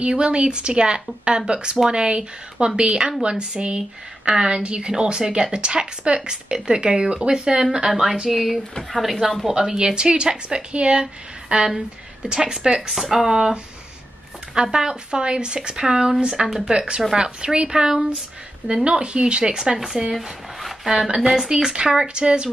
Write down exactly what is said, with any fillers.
You will need to get um, books one A, one B and one C, and you can also get the textbooks that go with them. Um, I do have an example of a year two textbook here. Um, the textbooks are about five, six pounds and the books are about three pounds. They're not hugely expensive. Um, and there's these characters